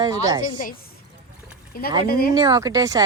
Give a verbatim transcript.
అన్ని ఒకటేసారి